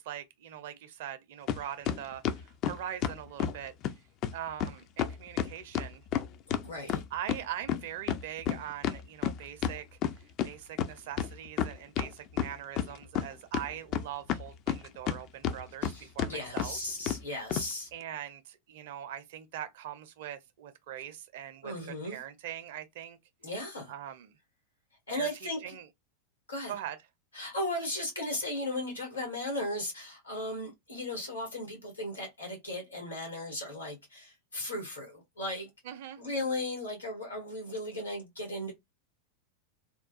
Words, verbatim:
like, you know, like you said, you know, broaden the horizon a little bit, um, in communication. Right. I, I'm very big on, you know, basic, basic necessities and, and basic mannerisms, as I love holding the door open for others before myself. Yes, yes. And, you know, I think that comes with, with grace and with mm-hmm. good parenting, I think. Yeah. Um, and I teaching... think... Go ahead. Go ahead. Oh, I was just going to say, you know, when you talk about manners, um, you know, so often people think that etiquette and manners are like frou-frou. Like, mm-hmm. really? Like, are, are we really going to get into